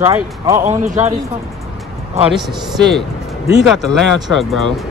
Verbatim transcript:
Right? All owners drive these cars? Oh, this is sick. He got the Lamb truck, bro.